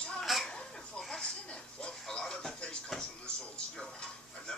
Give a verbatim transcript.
Sounds wonderful. What's in it? Well, a lot of the taste comes from the salt still.